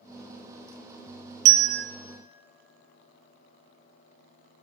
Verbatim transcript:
(no speech)